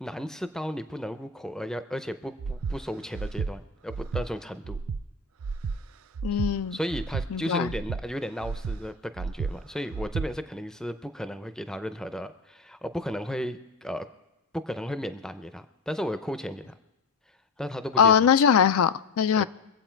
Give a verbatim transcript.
难吃到你不能入口，而要而且不不不收钱的阶段，而不那种程度。嗯，所以他就是有点有点闹事的的感觉嘛，所以我这边是肯定是不可能会给他任何的，呃，不可能会呃不可能会免单给他，但是我有扣钱给他，但他都不接。哦，那就还好，那就还。